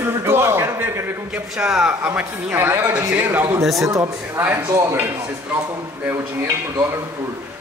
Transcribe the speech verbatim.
Eu, eu quero ver, eu quero ver como que é puxar a maquininha é, lá. Leva dinheiro, deve ser top. Lá é dólar, vocês trocam é, o dinheiro por dólar no curto.